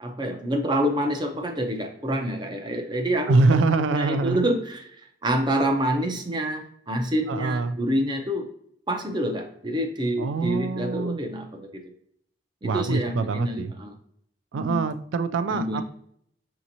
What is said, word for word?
Apa ya, mungkin terlalu manis apa kan jadi kayak kurang ya, Kak, ya. Ya jadi aku senengnya itu tuh antara manisnya, asinnya, Heeh. gurihnya itu pas gitu loh, Kak. Jadi di di lidah tuh Oh. enak banget gitu. Itu Wah, aku sih yang suka bikin banget ini sih. heeh. Heeh, terutama ak Bumbunya.